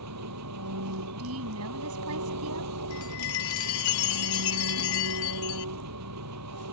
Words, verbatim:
Do you know this place, Theo?